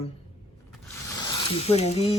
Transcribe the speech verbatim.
Thì khuyên đến đi